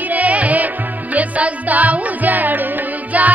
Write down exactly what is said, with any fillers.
ये सजदा उजड़